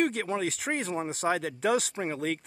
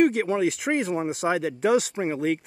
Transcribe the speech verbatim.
You get one of these trees along the side that does spring a leak.